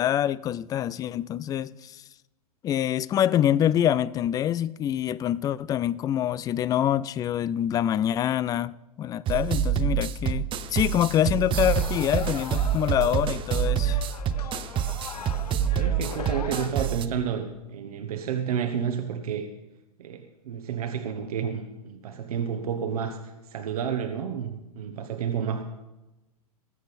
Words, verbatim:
y cositas así. Entonces, eh, es como dependiendo del día, ¿me entendés? Y, y de pronto también como si es de noche o en la mañana o en la tarde. Entonces, mira que sí, como que voy haciendo cada actividad dependiendo como la hora y todo eso. Sabes que justamente yo estaba pensando en empezar el tema del gimnasio porque eh, se me hace como que es un, un pasatiempo un poco más saludable, ¿no? Un, un pasatiempo más